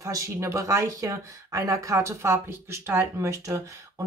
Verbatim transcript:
verschiedene Bereiche einer Karte farblich gestalten möchte und